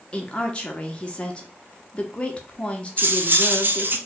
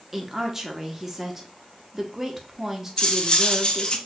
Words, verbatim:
In archery, he said, the great point to be observed is